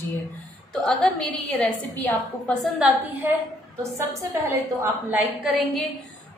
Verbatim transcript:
कीजिए। तो अगर मेरी ये रेसिपी आपको पसंद आती है तो सबसे पहले तो आप लाइक करेंगे